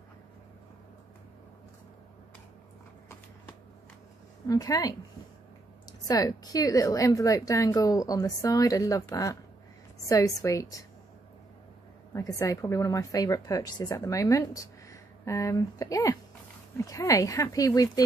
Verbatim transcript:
Okay, so cute little envelope dangle on the side. I love that, so sweet. Like I say, probably one of my favourite purchases at the moment. Um, but yeah, okay, happy with the